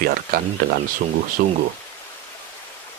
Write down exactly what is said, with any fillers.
biarkan dengan sungguh-sungguh.